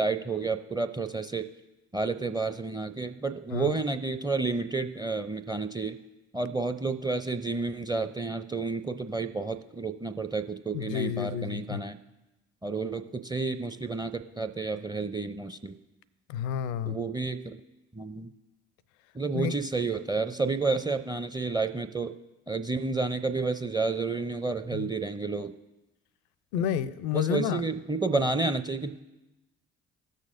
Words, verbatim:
Light हो गया पूरा, थोड़ा सा ऐसे खा लेते हैं बाहर से मंगा के, बट वो हाँ। है ना कि थोड़ा लिमिटेड में खाना चाहिए। और बहुत लोग तो ऐसे जिम विम जाते हैं यार, तो उनको तो भाई बहुत रोकना पड़ता है खुद को कि जी नहीं जी बाहर जी का नहीं खाना है, और वो लोग खुद से ही मोस्टली बना कर खाते हैं या फिर हेल्दी मोस्टली। तो हाँ। वो भी एक हाँ, मतलब वो नहीं। चीज़ सही होता है यार, सभी को ऐसे अपनाना चाहिए लाइफ में। तो अगर जिम जाने का भी वैसे ज़्यादा ज़रूरी नहीं होगा और हेल्दी रहेंगे लोग। नहीं बस मुझे ना, वैसे कि उनको बनाने आना चाहिए कि